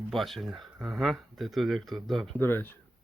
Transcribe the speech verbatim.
Бачення. Ага, де тут, як тут. Добре. До речі,